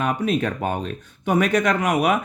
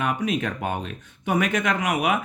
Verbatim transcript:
आप नहीं कर पाओगे। तो हमें क्या करना होगा,